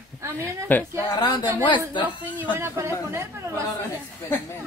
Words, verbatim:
A mí en especial agarraron de muestra. No fui ni buena para exponer, pero lo hacía.